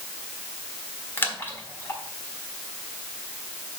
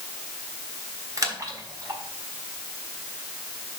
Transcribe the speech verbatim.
(no speech)